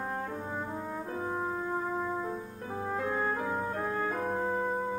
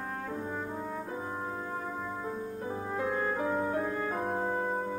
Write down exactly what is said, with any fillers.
(no speech)